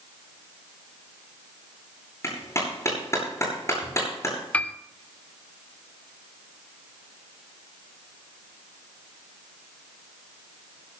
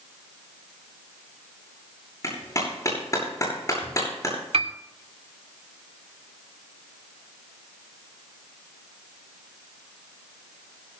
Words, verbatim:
(no speech)